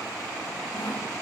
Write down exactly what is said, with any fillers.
(no speech)